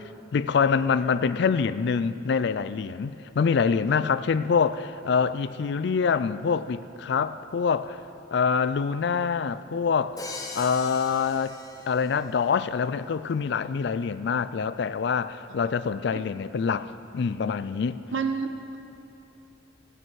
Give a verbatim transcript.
Bitcoin มันมันมันเป็นแค่เหรียญหนึ่งในหลายๆเหรียญมันมีหลายเหรียญมากครับเช่นพวกเอ่ออีเธเรียมพวก Bitcup พวกเอ่อ Luna พวกเอ่ออะไรนะ Doge อะไรพวกนี้ก็คือมีหลายมีหลายเหรียญมากแล้วแต่ว่าเราจะสนใจเหรียญไหนเป็นหลักอืมประมาณนี้มัน